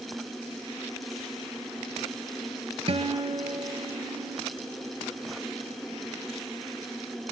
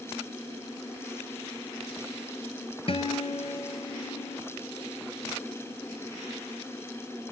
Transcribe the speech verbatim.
(no speech)